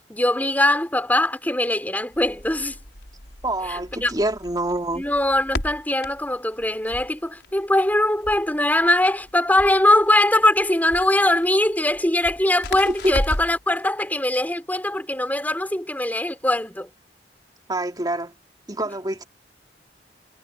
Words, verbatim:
Yo obligaba a mi papá a que me leyeran cuentos. Ay, qué Pero tierno. no, no es tan tierno como tú crees. No era tipo, ¿me puedes leer un cuento? No era más de, papá, léeme un cuento porque si no, no voy a dormir. Te voy a chillar aquí en la puerta y te voy a tocar la puerta hasta que me lees el cuento porque no me duermo sin que me lees el cuento. Ay, claro. Y cuando fuiste